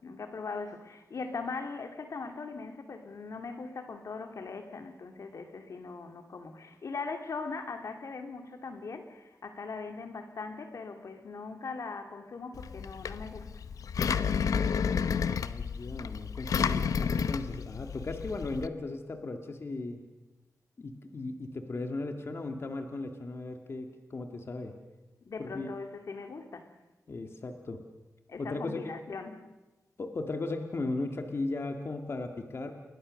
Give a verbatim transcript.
Nunca he probado eso. Y el tamal, es que el tamal tolimense pues no me gusta con todo lo que le echan, entonces de ese sí no, no como. Y la lechona, acá se ve mucho también, acá la venden bastante, pero pues nunca la consumo porque no, no me gusta. Ah, tocas que cuando venga, entonces te aproveches y, y, y, y te pruebes una lechona o un tamal con lechona a ver qué, cómo te sabe. De porque... pronto eso sí me gusta. Exacto. Esa otra combinación. Cosa que, otra cosa que comemos mucho aquí ya como para picar